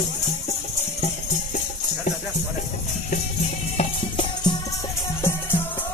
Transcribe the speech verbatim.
(no speech)